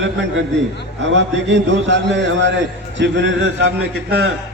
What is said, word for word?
Development कर दी। अब आप देखिए दो साल में हमारे चीफ मिनिस्टर साहब ने कितना